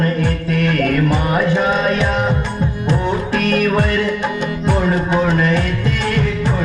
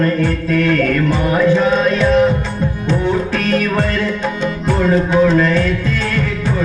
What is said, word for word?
येते माझ्या या बोटीवर कोण कोण येते